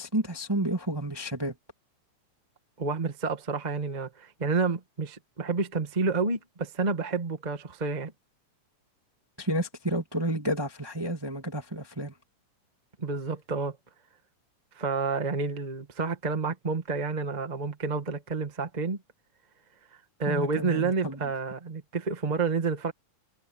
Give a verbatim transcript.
الممثلين تحسهم بيقفوا جنب الشباب. هو احمد السقا بصراحه يعني أنا يعني انا مش بحبش تمثيله قوي، بس انا بحبه كشخصيه يعني. بس في ناس كتير قوي بتقول لي جدع في الحقيقة زي ما جدع في الأفلام. بالظبط اه. فيعني ال- بصراحه الكلام معاك ممتع، يعني انا ممكن افضل اتكلم ساعتين. آه، وأنا وباذن كمان الله نبقى الحمد لله. نتفق في مره ننزل نتفرج